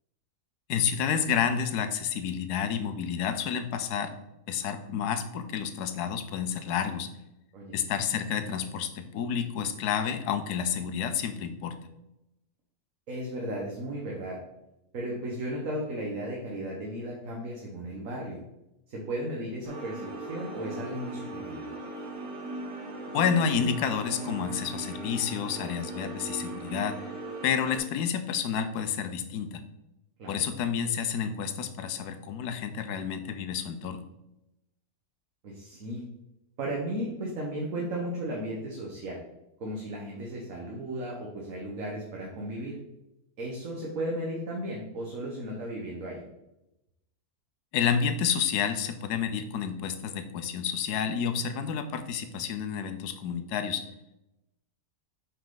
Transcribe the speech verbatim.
En ciudades grandes, la accesibilidad y movilidad suelen pasar, pesar más porque los traslados pueden ser largos. Estar cerca de transporte público es clave, aunque la seguridad siempre importa. Bueno, hay indicadores como acceso a servicios, áreas verdes y seguridad, pero la experiencia personal puede ser distinta. Por eso también se hacen encuestas para saber cómo la gente realmente vive su entorno. El ambiente social se puede medir con encuestas de cohesión social y observando la participación en eventos comunitarios.